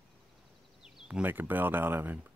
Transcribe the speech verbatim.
Make a belt out of him.